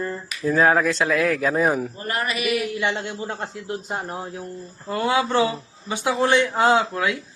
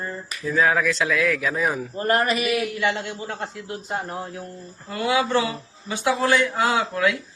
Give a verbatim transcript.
Yung nilalagay sa leeg, ano yun? Wala na, ilalagay mo na kasi doon sa ano, yung... Oo nga bro, basta kulay, ah, kulay?